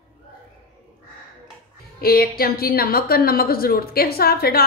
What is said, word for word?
एक चमची नमक, नमक जरूरत के हिसाब से डाल